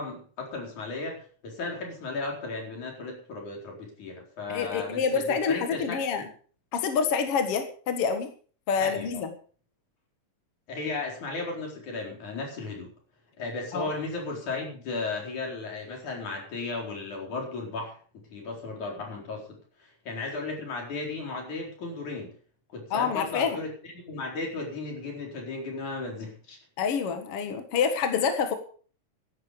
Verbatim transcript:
اكتر من اسماعيليه، بس انا بحب اسماعيليه اكتر يعني بان انا اتولدت ورب- اتربيت فيها. هي هي فبس بورسعيد انا بالنسبه حسيت ان لشكل، هي، حسيت بورسعيد هاديه هاديه قوي هاديه اه. فلذيذه. هي اسماعيليه برضه نفس الكلام، آه، نفس الهدوء. آه، بس هو اه الميزه في بورسعيد آه، هي ال- مثلا المعديه وال- وبرضه البحر، انت باصه برضه على البحر المتوسط. يعني عايز اقول لك المعديه دي معديه بتكون دورين، كنت اه ساعات ما انا بطلع الدور عارفاها. الثاني والمعديه توديني تجيبني توديني تجيبني وانا ما بنزلش. ايوه ايوه هي في حد ذاتها فوق.